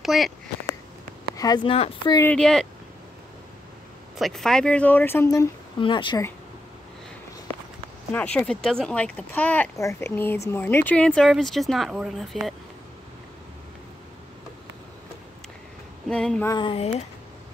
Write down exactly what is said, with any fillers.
Plant has not fruited yet. It's like five years old or something. I'm not sure. I'm not sure if it doesn't like the pot or if it needs more nutrients or if it's just not old enough yet. And then my